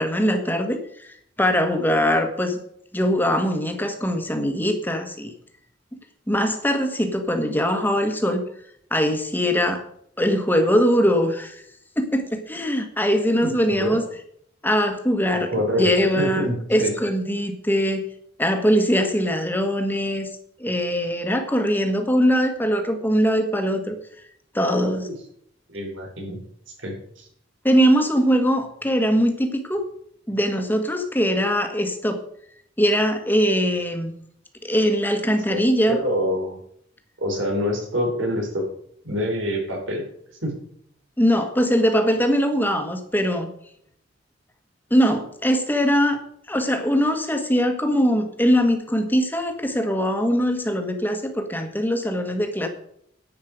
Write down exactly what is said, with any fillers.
en la tarde para jugar, pues yo jugaba muñecas con mis amiguitas y más tardecito cuando ya bajaba el sol, ahí sí era el juego duro. Ahí sí nos poníamos a jugar lleva, escondite, a policías y ladrones, eh, era corriendo para un lado y para el otro, para un lado y para el otro, todos. Me imagino. Teníamos un juego que era muy típico de nosotros, que era Stop, y era eh, en la alcantarilla. Pero, o sea, no Stop, el Stop de papel. No, pues el de papel también lo jugábamos, pero no, este era, o sea, uno se hacía como en la mitcontiza que se robaba uno del salón de clase, porque antes los salones de clase